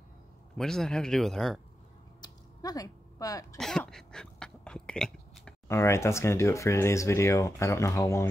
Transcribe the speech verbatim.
What does that have to do with her? Nothing, but check it out. Okay. Alright, that's gonna do it for today's video. I don't know how long